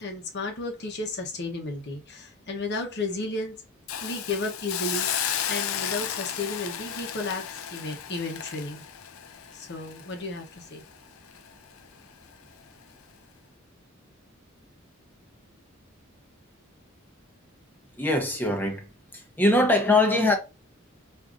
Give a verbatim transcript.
And smart work teaches sustainability. And without resilience, we give up easily, and without sustainability, we collapse even, eventually. So, what do you have to say? Yes, you're right. You know, technology has